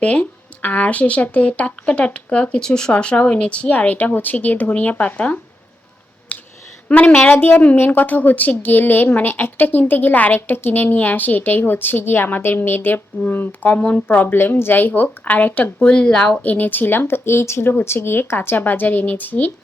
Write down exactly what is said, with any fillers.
থাকবে। আর সে সাথে টাটকা টাটকা কিছু শসাও এনেছি। আর এটা হচ্ছে গিয়ে ধনিয়া পাতা। মানে মেলা দিয়ে মেন কথা হচ্ছে গেলে মানে একটা কিনতে গেলে আরেকটা কিনে নিয়ে আসি, এটাই হচ্ছে গিয়ে আমাদের মেয়েদের কমন প্রবলেম। যাই হোক, আর একটা গোল লাউ এনেছিলাম। তো এই ছিল হচ্ছে গিয়ে কাঁচা বাজার এনেছি।